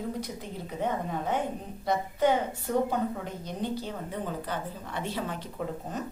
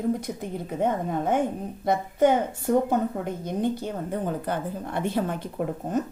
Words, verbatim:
இரும்புச்சத்து இருக்குது. அதனால் இரத்த சிவப்பணுக்களுடைய எண்ணிக்கையை வந்து உங்களுக்கு அதிகம் அதிகமாக்கி கொடுக்கும்.